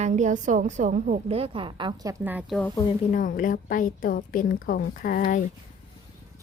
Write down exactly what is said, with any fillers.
ทางเดียวสองสองหกเด้อค่ะเอาแคปหน้าจอพ่อแม่พี่น้องแล้วไปต่อเป็นของใคร